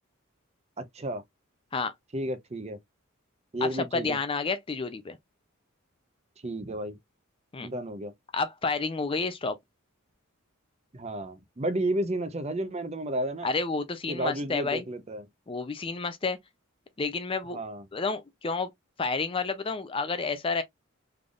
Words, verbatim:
अच्छा। हाँ। ठीक है ठीक है, ये अब भी सबका ठीक है। ध्यान आ गया तिजोरी पे। ठीक है भाई, हम्म। डन हो गया। अब फायरिंग हो गई है, स्टॉप। हाँ बट ये भी सीन अच्छा था जो मैंने तुम्हें बताया था ना, अरे वो तो कि सीन राजू मस्त है जो भाई। देख लेता है। वो भी सीन मस्त है। लेकिन मैं वो हाँ बताऊं क्यों फायरिंग वाला बताऊं, अगर ऐसा रहे